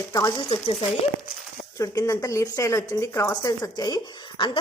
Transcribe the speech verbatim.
Tassels వచ్చేసాయి. చూడు కిందంతా లీఫ్ స్టైల్ వచ్చింది, క్రాస్ లైన్స్ వచ్చాయి. అంతా